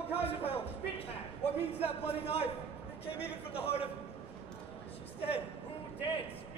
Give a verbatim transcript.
What kind of help? Speak that. What means that bloody knife? It came even from the heart of... She's dead. Who dead?